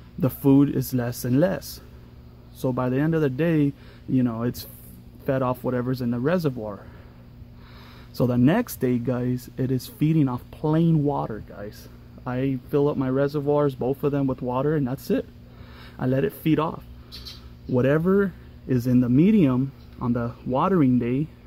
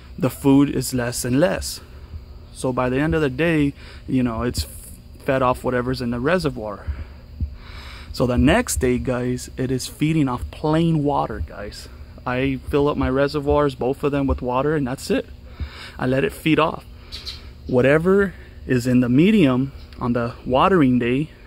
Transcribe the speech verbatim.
the food is less and less. So by the end of the day, you know, it's fed off whatever's in the reservoir. So the next day, guys, it is feeding off plain water, guys. I fill up my reservoirs, both of them, with water, and that's it. I let it feed off. Whatever is in the medium on the watering day,